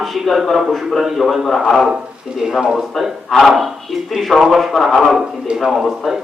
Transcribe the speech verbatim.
শিকার করা পশু প্রাণী জবাই করা হালাল কিন্তু ইহরাম অবস্থায় হারাম, স্ত্রী সহবাস করা হালাল কিন্তু ইহরাম অবস্থায়